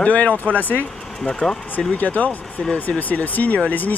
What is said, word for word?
Deux L entrelacés. D'accord. C'est Louis quatorze. C'est le, le, le signe, les initiales.